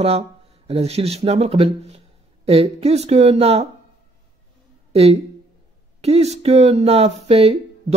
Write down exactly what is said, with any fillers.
نقرا على داكشي اللي شفناه من قبل. اي كيسكو نا اي كيسكو نا في